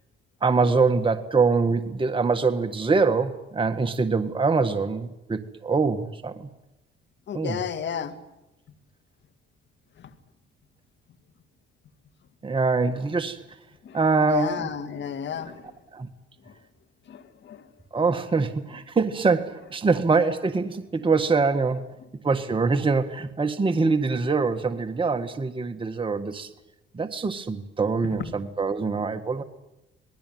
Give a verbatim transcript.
Amazon dot com with the Amazon with zero, and instead of Amazon with O. So, hmm. Okay, yeah. Yeah, because uh, Yeah, yeah, yeah. oh, it's, uh, it's not my. I think it was uh, you know, it was yours. You know, I sneaky little zero or something. Yeah, sneaky little zero. That's that's so subtle, you know, subtle. You know, I follow.